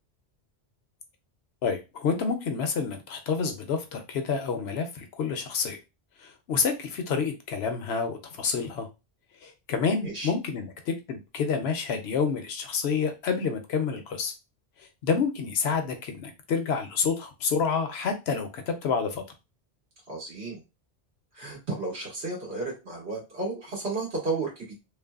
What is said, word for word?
طيب هو أنت ممكن مثلا إنك تحتفظ بدفتر كده أو ملف لكل شخصية وسجل فيه طريقة كلامها وتفاصيلها. كمان ماشي. ممكن إنك تكتب كده مشهد يومي للشخصية قبل ما تكمل القصة. ده ممكن يساعدك إنك ترجع لصوتها بسرعة حتى لو كتبت بعد فترة. عظيم. طب لو الشخصية اتغيرت مع الوقت أو حصل لها تطور كبير،